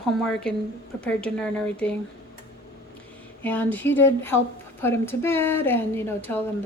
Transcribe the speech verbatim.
homework and prepared dinner and everything. And he did help put him to bed and, you know, tell them